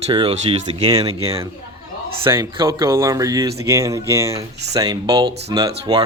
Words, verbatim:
Materials used again and again. Same cocoa lumber used again and again. Same bolts, nuts, washers.